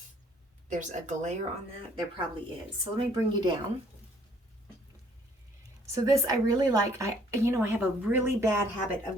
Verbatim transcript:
there's a glare on that. There probably is. So let me bring you down. So this I really like. I, you know, I have a really bad habit of